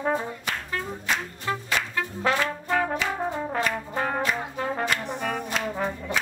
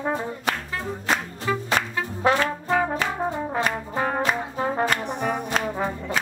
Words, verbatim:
(no speech)